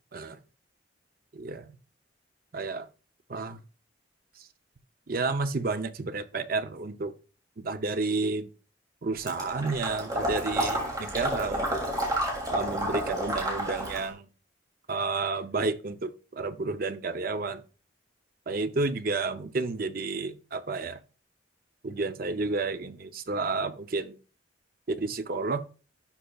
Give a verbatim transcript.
Nah, iya kayak apa ya masih banyak sebenarnya P R untuk entah dari perusahaannya, entah dari negara untuk uh, memberikan undang-undang yang uh, baik untuk para buruh dan karyawan. Makanya itu juga mungkin jadi apa ya tujuan saya juga ini setelah mungkin jadi psikolog